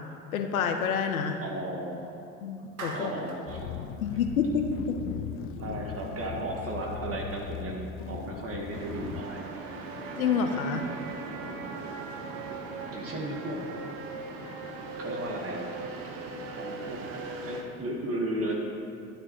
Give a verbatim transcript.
เป็นปลายก็ได้นะอะไรครับการออกสลัดอะไรกันผมยังออกไม่ค่อยได้รู้อะไรจริงเหรอคะอย่างเช่นพวกเขาเรียกว่าอะไรเรือ